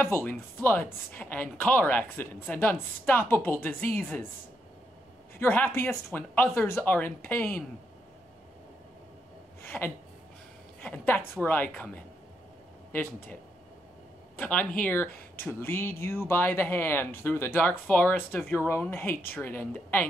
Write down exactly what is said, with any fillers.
revel in floods and car accidents and unstoppable diseases. You're happiest when others are in pain. And, and that's where I come in, isn't it? I'm here to lead you by the hand through the dark forest of your own hatred and anger.